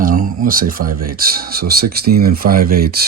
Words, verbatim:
No, let's say five eighths. So sixteen and five eighths